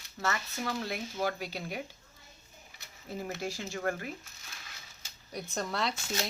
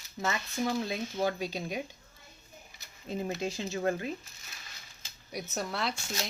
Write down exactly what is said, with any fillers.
maximum length what we can get in imitation jewelry. It's a max length